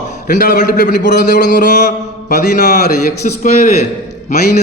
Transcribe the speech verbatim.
ரெண்டால் மல்டிப்ளை பண்ணி போடுறது எவ்வளோங்க வரும்? பதினாறு எக்ஸ் ஸ்கொயரு மைனஸ்